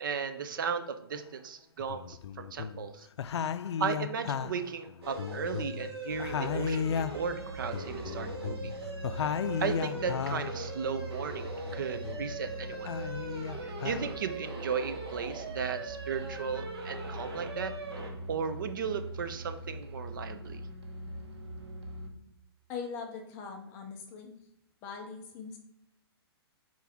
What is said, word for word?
and the sound of distant gongs from temples. I Hiya, imagine ha, waking up early and hearing the ocean hiya, before the crowds even start moving. oh, I hiya, think that kind ha, of slow morning could reset anyone. hiya, Do you think ha. you'd enjoy a place that's spiritual and calm like that? Or would you look for something more lively? I love the calm, honestly. Bali seems